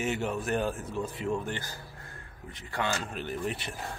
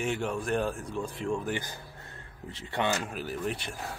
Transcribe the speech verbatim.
Here goes, yeah, he's got a few of these, which you can't really reach it.